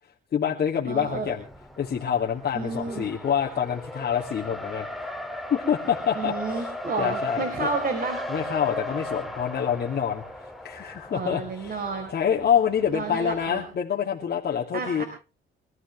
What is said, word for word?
คือบ้านตัวนี้กับอยู่บ้านขอนแก่นเป็นสีเทากับน้ำตาลเป็นสองสีเพราะว่าตอนนั้นที่ทาแล้วสีหมดเหมือนกัน อืมอ๋อ ใช่ใช่มันเข้ากันปะไม่เข้าแต่ก็ไม่สวยเพราะนั้นเราเน้นนอน อ๋อเราเน้นนอน ใช่เอ้ยอ้อวันนี้เดี๋ยวเบนนอนให้หลับไปแล้วนะเนาะเบนต้องไปทำธุระต่อแล้วโทษทีอ่ะค่ะ